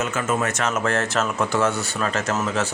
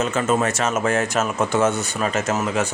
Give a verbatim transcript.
Welcome to my channel. భయ్య channel కొత్తగా చూస్తున్నట్టయితే ముందుగా